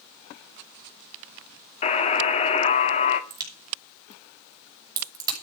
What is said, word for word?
(no speech)